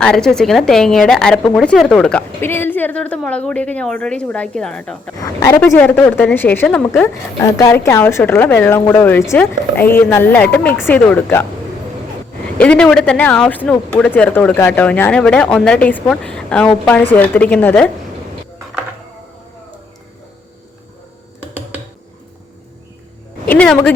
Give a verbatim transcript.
അരച്ച് വെച്ചിരിക്കുന്ന തേങ്ങയുടെ അരപ്പും കൂടി ചേർത്ത് കൊടുക്കാം. പിന്നെ ഇതിൽ ചേർത്ത് കൊടുത്ത മുളക് പൊടിയൊക്കെ ഞാൻ ഓൾറെഡി ചൂടാക്കിയതാണ് കേട്ടോ. അരപ്പ് ചേർത്ത് കൊടുത്തതിന് ശേഷം നമുക്ക് കറിക്ക് ആവശ്യമായിട്ടുള്ള വെള്ളം കൂടെ ഒഴിച്ച് ഈ നല്ലതായിട്ട് മിക്സ് ചെയ്ത് കൊടുക്കാം. ഇതിൻ്റെ കൂടെ തന്നെ ആവശ്യത്തിന് ഉപ്പ് കൂടെ ചേർത്ത് കൊടുക്കാം കേട്ടോ. ഞാനിവിടെ ഒന്നര ടീസ്പൂൺ ഉപ്പാണ് ചേർത്തിരിക്കുന്നത്. ഇനി നമുക്ക്